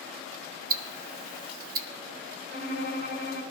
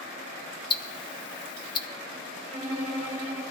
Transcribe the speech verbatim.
(no speech)